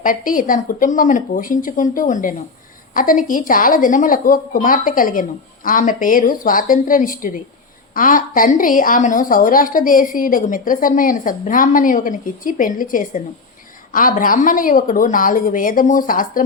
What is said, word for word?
పట్టి తన కుటుంబమును పోషించుకుంటూ ఉండెను. అతనికి చాలా దినములకు ఒక కుమార్తె కలిగెను. ఆమె పేరు స్వాతంత్రనిష్ఠుడి. ఆ తండ్రి ఆమెను సౌరాష్ట్ర దేశీయుడకు మిత్రశర్మ అయిన సద్బ్రాహ్మణ యువకునికి ఇచ్చి పెండ్లి చేసెను. ఆ బ్రాహ్మణ యువకుడు నాలుగు వేదము శాస్త్రం